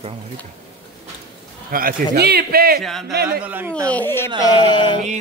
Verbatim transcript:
Así se, se anda dando la vitamina.